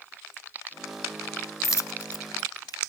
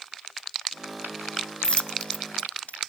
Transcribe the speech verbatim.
(no speech)